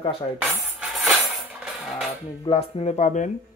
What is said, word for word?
কাঁসা এটা। আর আপনি গ্লাস নিলে পাবেন